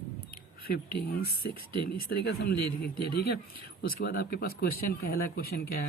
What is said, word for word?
Fifteen, sixteen, इस तरीके से हम लिख देते हैं, ठीक है। उसके बाद आपके पास क्वेश्चन, पहला क्वेश्चन क्या है,